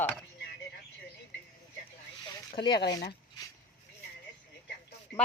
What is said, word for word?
เขาเรียกอะไรนะ